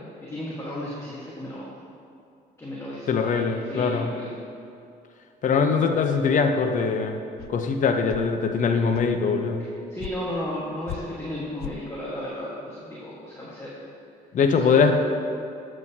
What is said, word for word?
me tienen que pagar una especialista que me lo, que me lo, Te lo este, arregle, sí, que me lo claro. arregle. Pero no, no te, no te sentirías corte cosita que ya te, te atienda el mismo médico, boludo. Sí, no, no, no, no es que tiene el mismo médico, la, la verdad, pues digo, o sea, va a ser, De hecho, o sea, podrías